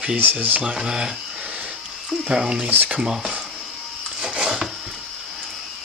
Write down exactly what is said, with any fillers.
pieces like that. That all needs to come off.